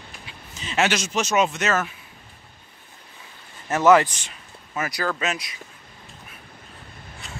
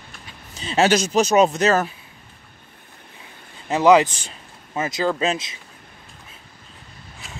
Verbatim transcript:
And there's a place over there. And lights on a chair bench.